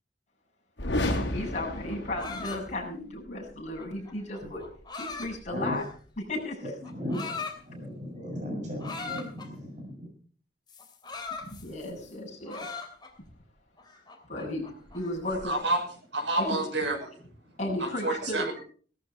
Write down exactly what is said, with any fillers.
He's alright. He probably does kind of need to rest a little. He, he just would, he preached a lot. Yes, yes, yes. But he, he was working. I'm, all, I'm almost there. And he I'm preached forty-seven.